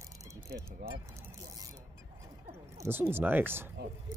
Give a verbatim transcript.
Did you catch it off? This one's nice. Oh.